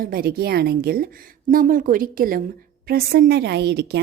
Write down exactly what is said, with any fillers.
വരികയാണെങ്കിൽ നമ്മൾക്കൊരിക്കലും പ്രസന്നരായിരിക്കാൻ